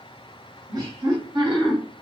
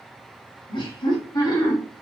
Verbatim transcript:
(no speech)